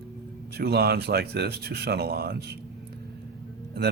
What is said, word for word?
two lawns like this, two Sunalawns.